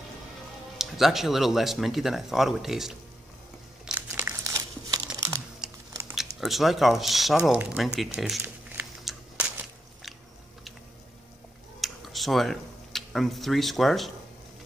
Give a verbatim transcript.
It's actually a little less minty than I thought it would taste. It's like a subtle minty taste. So I, I'm three squares.